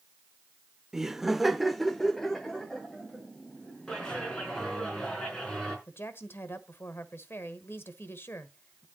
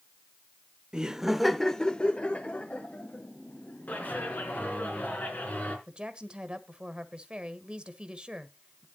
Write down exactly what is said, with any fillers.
With Jackson tied up before Harper's Ferry, Lee's defeat is sure.